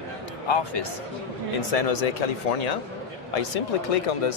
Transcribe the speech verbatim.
office in San Jose, California. I simply click on the